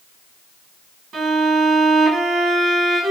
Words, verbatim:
(no speech)